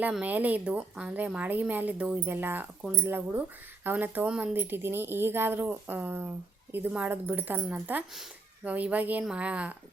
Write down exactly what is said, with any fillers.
ಎಲ್ಲ ಮೇಲೆ ಇದ್ದು ಅಂದರೆ ಮಾಳಿಗೆ ಮೇಲಿದ್ದು ಇವೆಲ್ಲ ಕುಂಡ್ಲಗಳು ಅವನ್ನ ತೊಗೊಂಬಂದಿಟ್ಟಿದ್ದೀನಿ. ಈಗಾದರೂ ಇದು ಮಾಡೋದು ಬಿಡ್ತಾನಂತ. ಇವಾಗೇನು ಮಾ